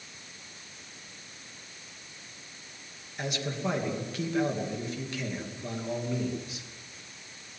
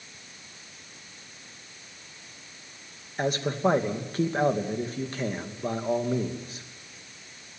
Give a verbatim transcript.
As for fighting, keep out of it if you can, by all means.